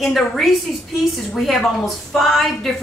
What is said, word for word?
In the Reese's Pieces, we have almost five different